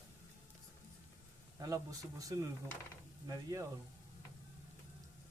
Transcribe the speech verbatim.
நல்லா புசு புசுன்னு இருக்கும், நிறைய வரும்.